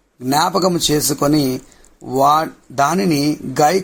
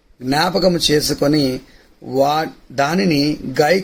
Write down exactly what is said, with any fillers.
జ్ఞాపకం చేసుకొని వా దానిని గాయ